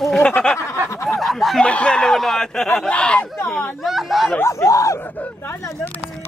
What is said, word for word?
May nalunod. Dahil alam eh. Dahil alam eh.